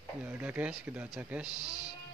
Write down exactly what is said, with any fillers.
Ya udah guys, kita cek guys.